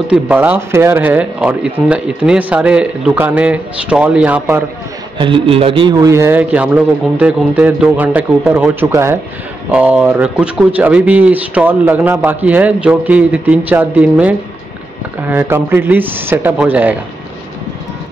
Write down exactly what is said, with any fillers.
बहुत ही बड़ा फेयर है और इतना इतने सारे दुकानें स्टॉल यहाँ पर लगी हुई है कि हम लोग को घूमते घूमते दो घंटे के ऊपर हो चुका है और कुछ कुछ अभी भी स्टॉल लगना बाकी है जो कि तीन चार दिन में कम्प्लीटली सेटअप हो जाएगा।